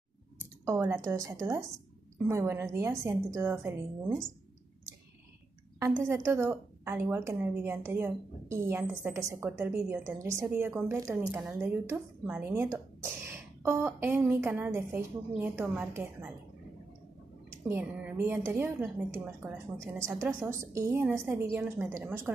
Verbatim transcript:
Hola a todos y a todas, muy buenos días y ante todo feliz lunes. Antes de todo, al igual que en el vídeo anterior y antes de que se corte el vídeo, tendréis el vídeo completo en mi canal de YouTube, Mali Nieto, o en mi canal de Facebook, Nieto Márquez Mali. Bien, en el vídeo anterior nos metimos con las funciones a trozos y en este vídeo nos meteremos con